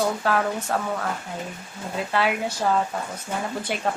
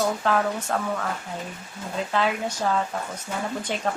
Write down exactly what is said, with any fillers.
Ang tarong sa among akay. Nag-retire na siya, tapos nanapod check up